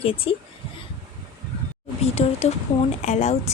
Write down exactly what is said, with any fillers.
গেছি। ভিতরে তো ফোন অ্যালাউ